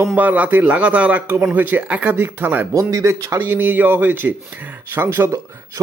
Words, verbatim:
সোমবার রাতে লাগাতার আক্রমণ হয়েছে একাধিক থানায়, বন্দীদের ছাড়িয়ে নিয়ে যাওয়া হয়েছে। সাংসদ